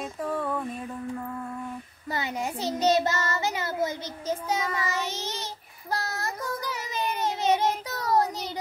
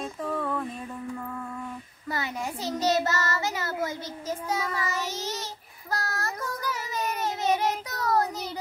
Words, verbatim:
തോന്നിടുന്നു. മനസ്സിന്റെ ഭാവന പോൽ വ്യത്യസ്തമായി വാക്കുകൾ വേറെ വേറെ തോന്നിടുന്നു.